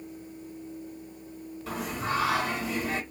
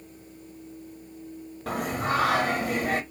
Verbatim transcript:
(no speech)